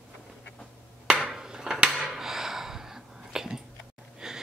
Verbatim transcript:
Okay.